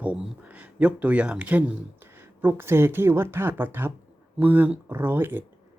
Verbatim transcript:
ผมยกตัวอย่างเช่นปลุกเสกที่วัดธาตุประทับเมืองร้อยเอ็ด